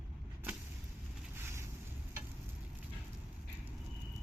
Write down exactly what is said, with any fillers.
(no speech)